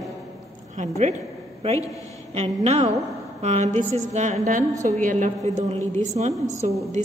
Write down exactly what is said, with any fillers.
one hundred, right? And now uh, this is done, so we are left with only this one. So this